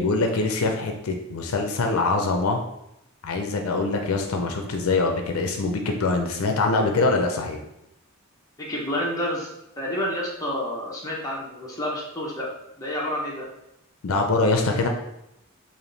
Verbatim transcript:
بيقول لك لسه في حته مسلسل عظمه. عايزك اقول لك يا اسطى، ما شفت ازاي قبل كده، اسمه بيكي بلايند. سمعت عنه قبل كده ولا ده صحيح؟ بيكي بلايندرز تقريبا يا اسطى، سمعت عنه بس لا، ما شفتوش. ده ده ايه؟ عباره عن ايه ده؟ ده عباره يا اسطى كده